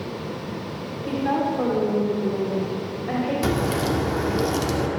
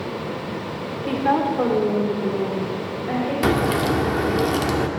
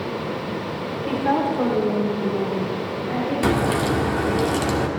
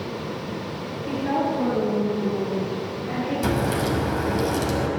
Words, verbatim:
He felt for the